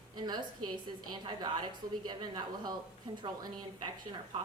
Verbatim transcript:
In most cases, antibiotics will be given that will help control any infection or possible